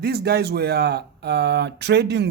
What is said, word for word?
These guys were uh, trading